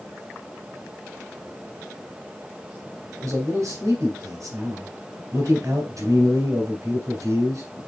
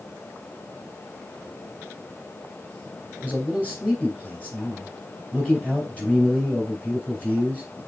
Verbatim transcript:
There's a little sleepy place now, looking out dreamily over beautiful views.